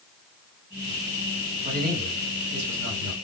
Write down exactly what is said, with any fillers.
But in England, this was not enough.